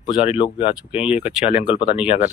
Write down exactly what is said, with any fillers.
पुजारी लोग भी आ चुके हैं। ये कच्चे वाले अंकल पता नहीं क्या कर रहे हैं।